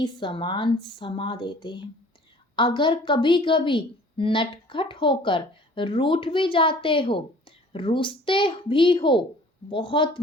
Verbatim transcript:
समान समा देते हैं। अगर कभी कभी नटखट होकर रूठ भी जाते हो, रूठते भी हो, बहुत